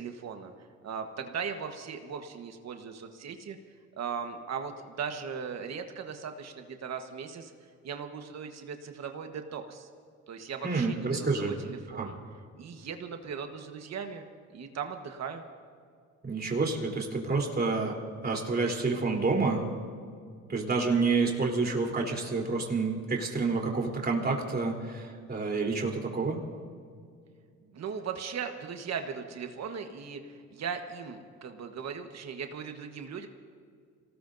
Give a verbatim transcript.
телефона, а, тогда я вовсе вовсе не использую соцсети. Ам, а вот даже редко, достаточно где-то раз в месяц, я могу устроить себе цифровой детокс. То есть я вообще М, не беру с расскажи. собой телефон Ага. и еду на природу с друзьями, и там отдыхаю. Ничего себе. То есть ты просто оставляешь телефон дома, то есть даже не используешь его в качестве просто, м, экстренного какого-то контакта, э, или чего-то такого? Ну, вообще, друзья берут телефоны, и я им как бы говорю, точнее, я говорю другим людям